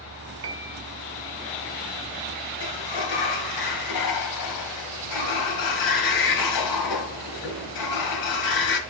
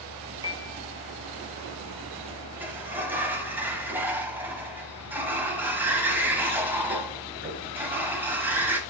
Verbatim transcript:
(no speech)